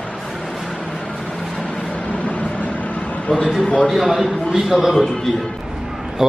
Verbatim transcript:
और देखिए बॉडी हमारी पूरी कवर हो चुकी है।